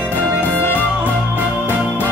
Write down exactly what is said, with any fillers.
(no speech)